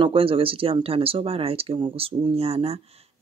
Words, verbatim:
nokwenza ke sithi iyamthanda, so ba rayithi ke ngoku unyana